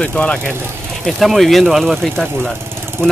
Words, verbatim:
de toda la gente. Estamos viviendo algo espectacular.